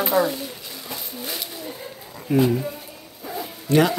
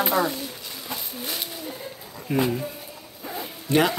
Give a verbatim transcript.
Hmm. Nya